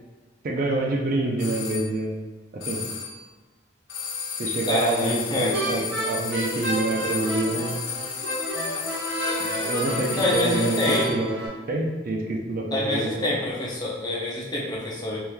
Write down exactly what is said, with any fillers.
Você ganhou de brinde, né, mesmo? Assim, se chegar alguém, é, alguém que não é pra mim, eu não sei se às vezes tem. Tem? Tem gente que estuda. Às vezes tem, professor. Às vezes tem professor